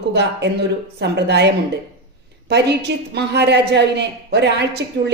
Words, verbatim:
എന്നൊരു സമ്പ്രദായമുണ്ട്. പരീക്ഷിത് മഹാരാജാവിനെ ഒരാഴ്ചയ്ക്കുള്ളിൽ